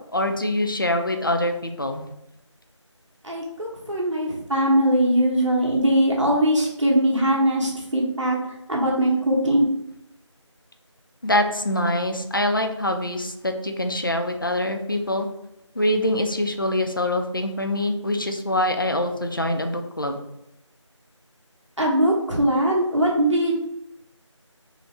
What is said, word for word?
Or do you share with other people? I cook for my family usually. They always give me honest feedback about my cooking. That's nice. I like hobbies that you can share with other people. Reading is usually a solo thing for me, which is why I also joined a book club. A book club? What did